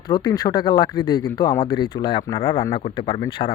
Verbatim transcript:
মাত্র তিনশো টাকা লাকড়ি দিয়ে কিন্তু আমাদের এই চুলায় আপনারা রান্না করতে পারবেন সারা